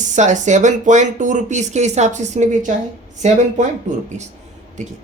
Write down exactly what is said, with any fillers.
Seven point two rupees के हिसाब से इसने बेचा है, सेवन पॉइंट टू रुपीज़। देखिए